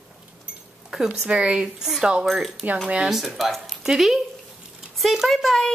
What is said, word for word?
Coop's very stalwart young man. He just said bye. Did he? Say bye-bye.